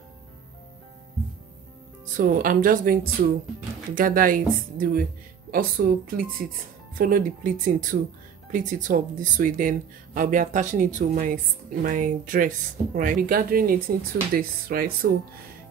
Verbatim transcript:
So I'm just going to gather it the way, also pleat it, follow the pleating too, pleat it up this way. Then I'll be attaching it to my my dress, right? I'll be gathering it into this, right? So